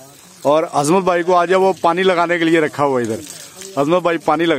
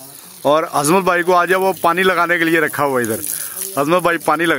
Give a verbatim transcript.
और अजमत भाई को आज वो पानी लगाने के लिए रखा हुआ इधर। अजमत भाई पानी लगा